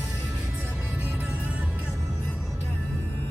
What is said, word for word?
(no speech)